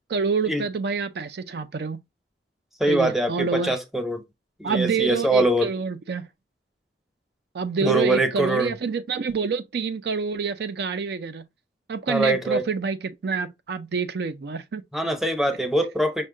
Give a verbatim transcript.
करोड़ ये रुपया तो भाई आप ऐसे छाप रहे हो। सही सही बात है, है आपके ऑल ओवर। पचास करोड़। आप दे यस रहे यस, हो ऑल एक ओवर। करोड़ रुपया आप दे रहे हो बरोबर, एक करोड़, एक करोड़। या फिर जितना भी बोलो, तीन करोड़ या फिर गाड़ी वगैरह। आपका हाँ, नेट राइट राइट। प्रॉफिट भाई कितना है, आप आप देख लो एक बार। हाँ ना, सही बात है, बहुत प्रॉफिट